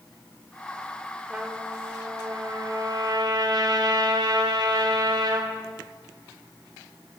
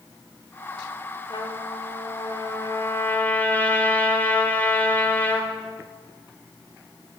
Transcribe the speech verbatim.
(no speech)